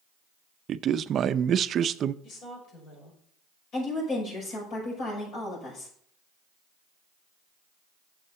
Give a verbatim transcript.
It is my mistress, the... He sobbed a little. And you avenge yourself by reviling all of us.